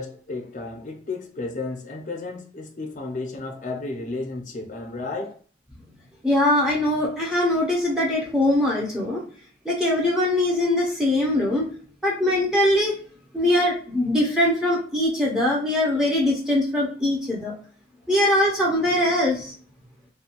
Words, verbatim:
take time. It takes presence, and presence is the foundation of every relationship. I'm right. Yeah, I know. I have noticed that at home also. Like everyone is in the same room, but mentally we are different from each other. We are very distant from each other. We are all somewhere else.